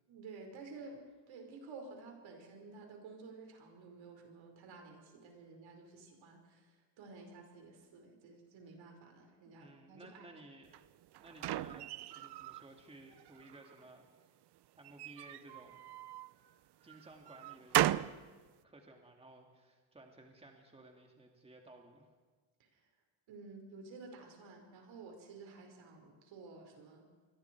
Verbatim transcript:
对，但是对 l e c o 和他本身他的工作日常就没有什么太大联系，但是人家就是喜欢锻炼一下自己的思维，这这没办法的，人家嗯，那那你那你想就是怎么说去读一个什么 M B A 这种经商管理的一个课程嘛，然后转成像你说的那些职业道路？嗯有这个打算，然后我其实还想做什么。